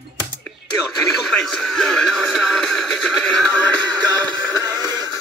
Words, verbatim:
Che ricompensa!